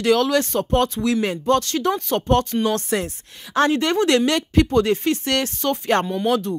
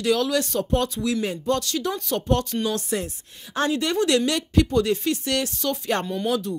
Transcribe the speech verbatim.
dey always support women, but she don't support nonsense, and e dey even dey make people dey feel say Sophia Momodu